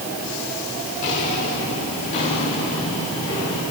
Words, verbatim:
(no speech)